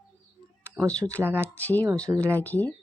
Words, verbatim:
ওষুধ লাগাচ্ছি, ওষুধ লাগিয়ে